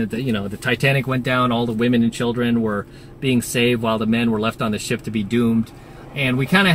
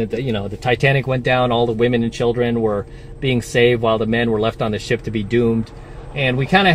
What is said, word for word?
The, you know, the Titanic went down, all the women and children were being saved while the men were left on the ship to be doomed. And we kind of